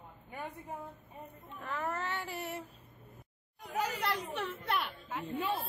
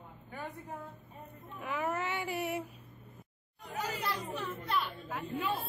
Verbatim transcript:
Girls, you gone? All righty. Stop. No.